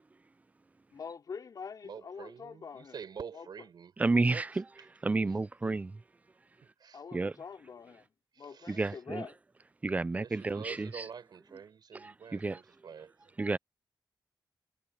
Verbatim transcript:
Mo Preem, I ain't. Mo I wasn't talking about him. You say Mo, Mo Freeman. I mean, I mean Mo Preem. I wasn't yep. talking about him. Mo Preem you got rap. You got Macadocious. You don't like him, Trey. You said you weren't. You got. You got.